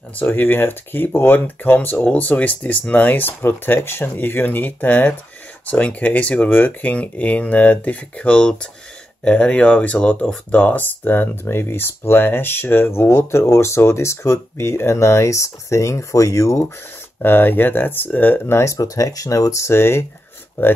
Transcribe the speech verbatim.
And so here we have the keyboard, and it comes also with this nice protection if you need that. So in case you are working in a difficult area with a lot of dust and maybe splash uh, water or so, this could be a nice thing for you. Uh, yeah, that's a nice protection, I would say. But I